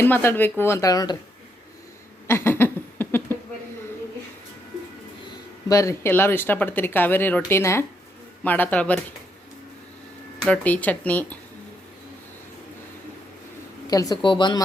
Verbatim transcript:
ಏನು ಮಾತಾಡಬೇಕು ಅಂತ ನೋಡ್ರಿ. ಬರ್ರಿ ಎಲ್ಲರೂ ಇಷ್ಟಪಡ್ತೀರಿ ಕಾವೇರಿ ರೊಟ್ಟಿನ ಮಾಡತ್ತಾಳ. ಬರ್ರಿ ರೊಟ್ಟಿ ಚಟ್ನಿ ಕೆಲ್ಸಕ್ಕೆ ಹೋಗಿ ಬಂದು